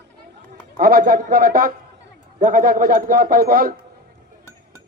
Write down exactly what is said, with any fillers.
আবার জাকির খান অ্যাটাক, দেখা যাক জাকির খান পাই বল,